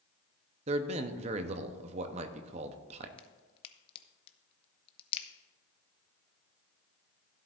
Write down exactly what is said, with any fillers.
There had been very little of what might be called pipe.